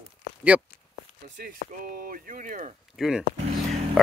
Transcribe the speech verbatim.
Yep. Francisco Junior Junior